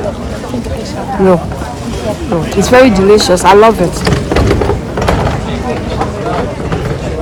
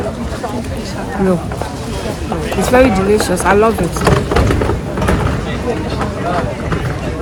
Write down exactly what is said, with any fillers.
No. no. It's very delicious. I love it.